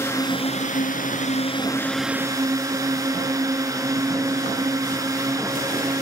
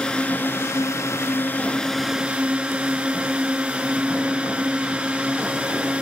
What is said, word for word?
(no speech)